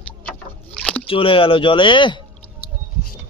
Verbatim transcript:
চলে গেল জলে।